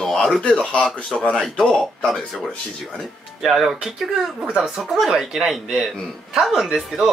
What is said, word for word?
ある程度把握しとかないとダメですよこれ指示がね。いやでも結局僕多分そこまではいけないんで、うん、多分ですけど